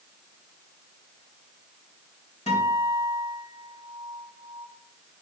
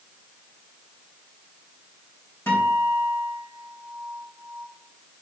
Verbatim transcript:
(no speech)